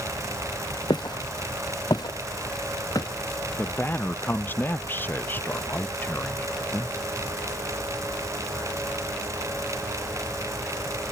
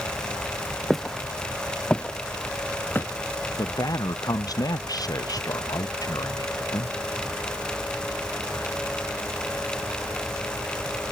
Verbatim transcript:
The batter comes next, says Starlight, tearing the